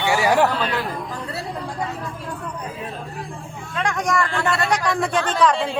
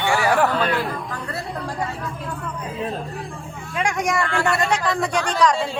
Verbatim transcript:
ਜਿਹੜਾ ਹਜ਼ਾਰ ਦਿੰਦਾ ਕਹਿੰਦਾ ਕੰਮ ਜਦੀ ਕਰ ਦਿੰਦੇ